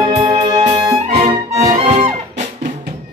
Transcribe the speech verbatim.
(no speech)